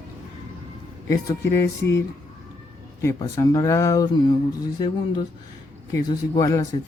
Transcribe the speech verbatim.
Esto quiere decir que pasando a grados, minutos y segundos, que eso es igual a